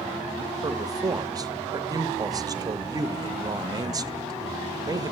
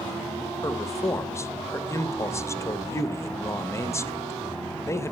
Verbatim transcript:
Her reforms, her impulses toward beauty in raw Main Street, they had